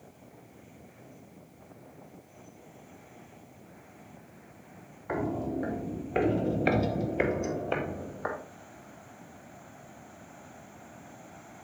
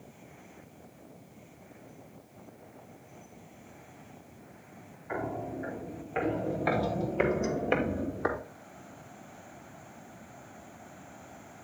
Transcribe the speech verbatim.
(no speech)